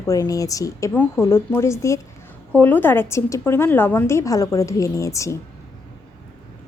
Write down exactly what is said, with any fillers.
করে নিয়েছি এবং হলুদ মরিচ দিয়ে হলুদ আর এক চিমটি পরিমাণ লবণ দিয়ে ভালো করে ধুয়ে নিয়েছি।